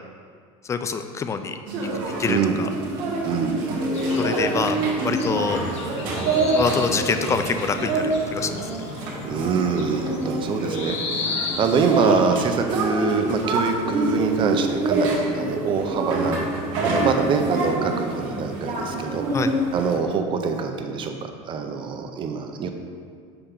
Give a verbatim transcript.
それこそ雲に生きるとか、それでまあ割とこの後の受験とかも結構楽になる気がしますね。うーん、そうですね。あの今政策、まあ、教育に関してかなり大幅な、まだねあの閣議の段階ですけど、はい、あの方向転換っていうんでしょうか、あの今